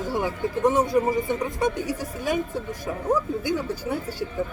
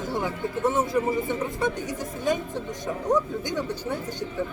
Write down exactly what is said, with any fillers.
галактики, воно вже може цим проспати і заселяється душа. От людина починається з четвертого.